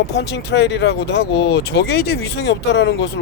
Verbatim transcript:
펀칭 트레일이라고도 하고, 저게 이제 위성이 없다라는 것을